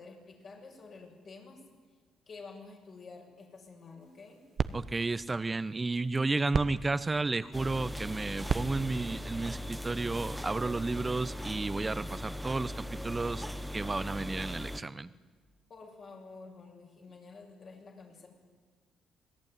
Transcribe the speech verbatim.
explicarles sobre los temas que vamos a estudiar esta semana, ¿ok? Ok, está bien. Y yo llegando a mi casa le juro que me pongo en mi, en mi escritorio, abro los libros y voy a repasar todos los capítulos que van a venir en el examen. Por favor, Juan Luis, y mañana te traes la camisa